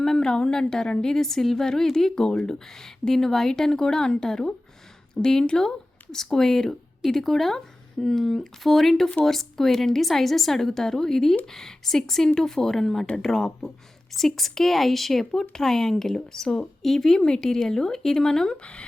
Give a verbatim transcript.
MM round అంటారండి. ఇది silver, ఇది గోల్డ్. దీన్ని వైట్ అని కూడా అంటారు. దీంట్లో స్క్వేర్, ఇది కూడా ఫోర్ ఇంటూ ఫోర్ స్క్వేర్ అండి. సైజెస్ అడుగుతారు. ఇది సిక్స్ ఇంటూ ఫోర్ అనమాట drop. Six K I shape triangle. So ఇవి మెటీరియల్. ఇది మనం